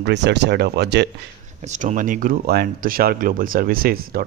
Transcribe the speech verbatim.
research head of Ajay Astronomy Guru and Tushar Global Services.